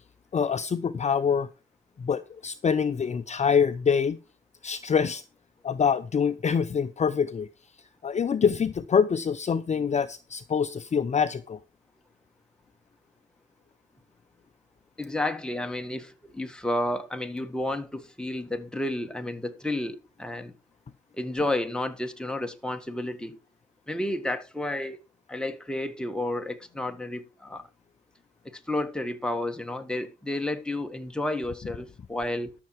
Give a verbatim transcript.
uh, a superpower, but spending the entire day stressed about doing everything perfectly. Uh, it would defeat the purpose of something that's supposed to feel magical. Exactly. I mean, if if uh, I mean you'd want to feel the drill. I mean, the thrill and enjoy, not just you know responsibility. Maybe that's why I like creative or extraordinary, uh, exploratory powers. You know, they they let you enjoy yourself while